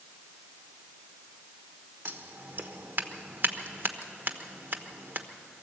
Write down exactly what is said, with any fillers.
(no speech)